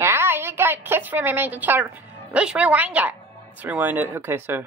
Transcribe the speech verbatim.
Ah, you got Kiss from me, Major Cheddar. Let's rewind it. Let's rewind it. Okay, so